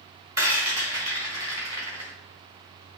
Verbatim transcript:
(no speech)